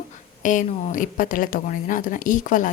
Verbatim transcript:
ಏನು ಇಪ್ಪತ್ತೆಳೆ ತೊಗೊಂಡಿದ್ದೀನಿ ಅದನ್ನು ಈಕ್ವಲ್ ಆಗಿ